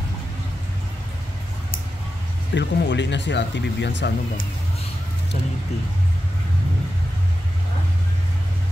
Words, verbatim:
Pero kumuuli na si Ate Vivian sa ano ba? Sa Liti.